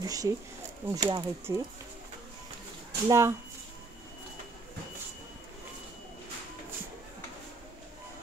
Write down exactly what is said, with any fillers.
bûcher, donc j'ai arrêté. Là,